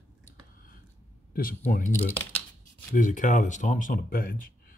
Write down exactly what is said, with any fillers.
Disappointing, but it is a car this time. It's not a badge.